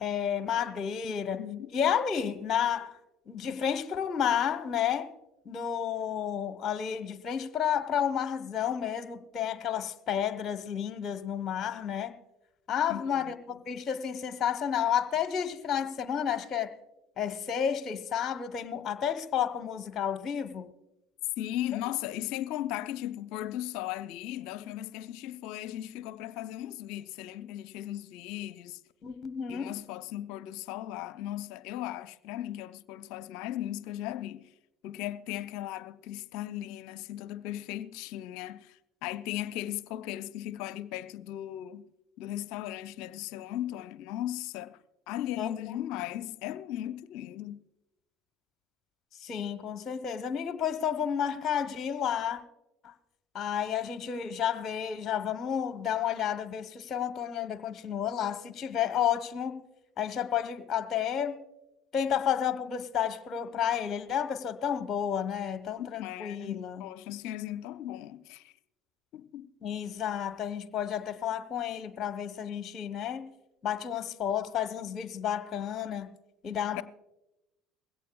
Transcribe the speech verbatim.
é, Madeira. E é ali, na, de frente para o mar, né? No, ali de frente para o marzão mesmo, tem aquelas pedras lindas no mar, né? Ave Maria, Sim. uma pista assim sensacional. Até dia de final de semana, acho que é, é sexta e sábado, tem, mu- até eles colocam música ao vivo. Sim, nossa, e sem contar que, tipo, o pôr do sol ali, da última vez que a gente foi, a gente ficou para fazer uns vídeos. Você lembra que a gente fez uns vídeos e Uhum. umas fotos no pôr do sol lá? Nossa, eu acho, para mim, que é um dos pôr do sóis mais lindos que eu já vi. Porque tem aquela água cristalina, assim, toda perfeitinha. Aí tem aqueles coqueiros que ficam ali perto do, do restaurante, né, do seu Antônio. Nossa, ali é lindo demais. É muito lindo. Sim, com certeza. Amiga, pois então vamos marcar de ir lá. Aí a gente já vê, já vamos dar uma olhada, ver se o seu Antônio ainda continua lá. Se tiver, ótimo. A gente já pode até tentar fazer uma publicidade para ele. Ele é uma pessoa tão boa, né? Tão É, tranquila. poxa, um senhorzinho tão bom. Exato. A gente pode até falar com ele para ver se a gente, né, bate umas fotos, faz uns vídeos bacana e dá